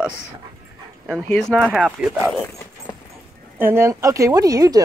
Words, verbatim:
us. And he's not happy about it. And then, okay, what are you doing?